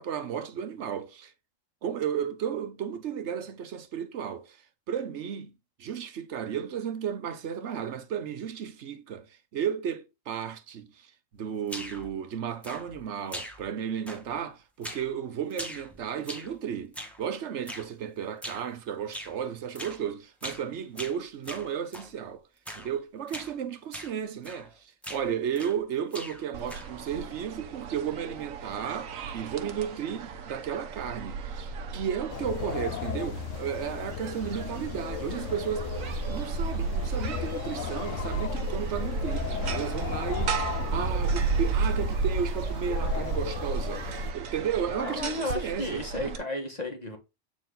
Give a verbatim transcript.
para a morte do animal. Como eu estou muito ligado a essa questão espiritual. Para mim, justificaria, eu não estou dizendo que é mais certo ou mais errado, mas para mim justifica eu ter parte do, do- de matar um animal para me alimentar, porque eu vou me alimentar e vou me nutrir. Logicamente, você tempera a carne, fica gostosa, você acha gostoso, mas para mim, gosto não é o essencial. Entendeu? É uma questão mesmo de consciência, né? Olha, eu, eu provoquei a morte de um ser vivo porque eu vou me alimentar e vou me nutrir daquela carne, que é o que é o correto, entendeu? É é a questão de mentalidade. Hoje as pessoas não sabem, não sabem nem o que é nutrição, não sabem nem o que come para nutrir. Elas vão lá e, ah, vou comer- ah, o que é que tem hoje para comer uma carne gostosa? Entendeu? É uma questão de Mas eu acho que consciência. isso aí cai, isso aí,